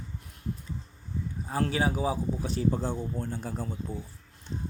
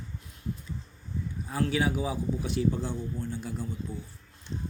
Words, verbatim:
Ang ginagawa ko po kasi pag ako po nanggagamot po,